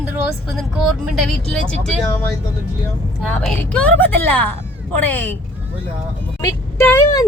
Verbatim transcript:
rose ഓർമ്മയുണ്ട് വീട്ടിൽ വെച്ചിട്ട് എനിക്ക് ഓർമ്മത്തില്ല പോടേ മിഠായി